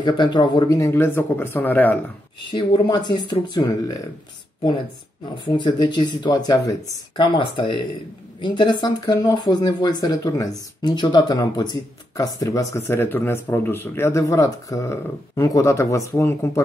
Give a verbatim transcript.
Adică pentru a vorbi în engleză cu o persoană reală. Și urmați instrucțiunile. Spuneți în funcție de ce situație aveți. Cam asta e. Interesant că nu a fost nevoie să returnez. Niciodată n-am pățit ca să trebuiască să returnez produsul. E adevărat că, încă o dată vă spun, cumpăr